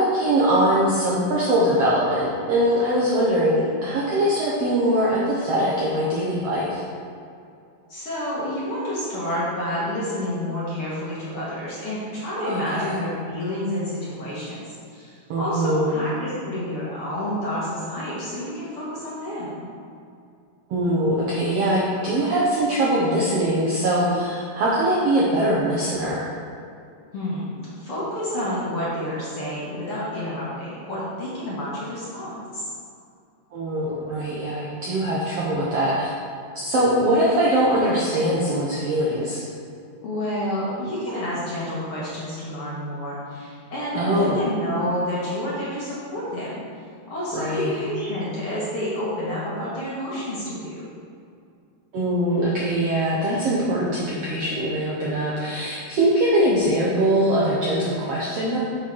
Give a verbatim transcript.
Working on some personal development, and I was wondering, how can I start being more empathetic in my daily life? So, you want to start by listening more carefully to others and try to imagine Okay. their feelings and situations. Also, Mm-hmm. practice putting your own thoughts aside so you can focus on them. Mm, okay, yeah, I do have some trouble listening, so how can I be a better listener? Hmm. Focus on what they are saying without interrupting or thinking about your response. Mm, right, yeah, I do have trouble with that. So what if I don't understand someone's feelings? Well, you can ask gentle questions to learn more and let Oh, them know that you are there to support them. Also, be right. patient as they open up about their emotions to you. Mm, okay, yeah, that's important to be patient when they open up. Can you give an example of a gentle question?